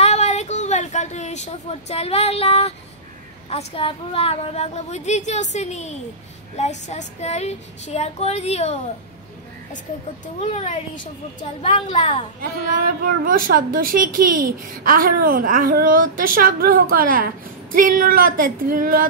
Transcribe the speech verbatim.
আসসালামু আলাইকুম, welcome to Yusuf channel Bangla. আজকে আপনারা আমার বাংলা বই দ্বিতীয় শ্রেণী লাইক সাবস্ক্রাইব শেয়ার করে দিও, সাবস্ক্রাইব করতে ভুলো না। ইউসুফ চ্যানেল বাংলা। এখন আমরা পড়ব শব্দ শিখি। আহরণ, আহরণ সংগ্রহ করা। তৃণলতা, তৃণলতা